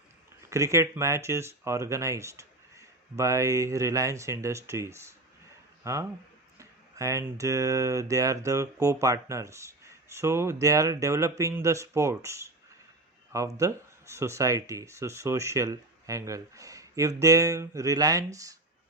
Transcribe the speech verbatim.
cricket match is organized by Reliance Industries, uh, and uh, they are the co-partners. So they are developing the sports of the society, so social angle. If they Reliance